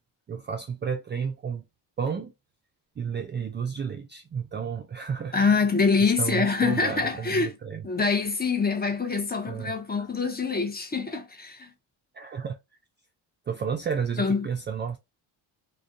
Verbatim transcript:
Eu faço um pré-treino com pão e le e doce de leite, então Ah, que isso é delícia. muito saudável também no treino. Daí sim, né, vai correr só pra comer É. o pão com doce de leite. Tô falando sério, às vezes eu fico Então pensando: "Nossa"